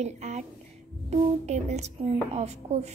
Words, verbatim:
We'll add two tablespoons of coffee.